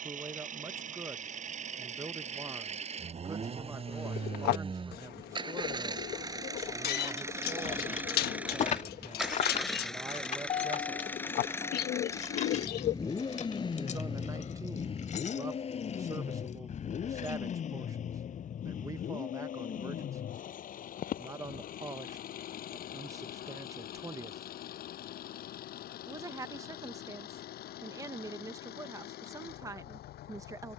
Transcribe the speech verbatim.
who laid up much goods and builded barns, goods for my boys, barns for him to store them in. And now his soul hath forsaken him, and I am left desolate. This is on the nineteenth rough, serviceable, savage portions. Then we fall back on emergencies, not on the polished, unsubstantial twentieth. It was a happy circumstance, and animated Mister Woodhouse for some time. Mister L.